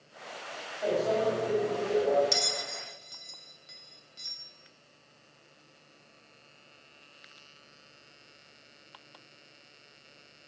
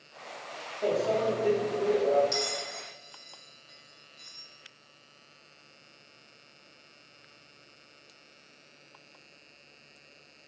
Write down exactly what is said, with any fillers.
Oh, someone that didn't do it well.